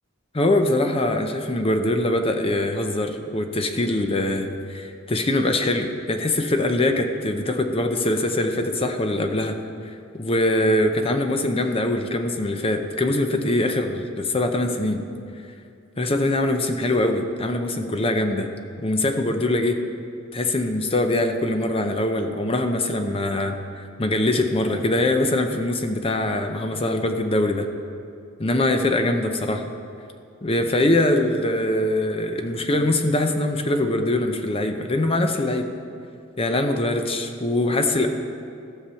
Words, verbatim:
هو بصراحة شايف إن جوارديولا بدأ يهزر والتشكيل آه، التشكيل مبقاش حلو. يعني تحس الفرقة اللي هي كانت بتاخد واخدة الثلاثية السنة اللي فاتت، صح ولا اللي قبلها؟ وكانت عاملة مواسم جامدة أوي. الكام موسم اللي فات، كام موسم اللي فات إيه، آخر سبع ثمان سنين. آخر سبع سنين عاملة موسم حلو أوي، عاملة موسم كلها جامدة. ومن ساعة ما جوارديولا جه تحس إن المستوى بيعلى كل مرة عن الأول. عمرها مثلا ما ما جلشت مرة كده، هي مثلا في الموسم بتاع محمد صلاح اللي خد فيه الدوري ده. إنما هي فرقة جامدة بصراحة. فهي ال- المشكله الموسم ده، حاسس انها مشكله في جوارديولا مش في اللعيبه، لانه مع نفس اللعيبه. يعني العيال ما اتغيرتش وحاسس لا.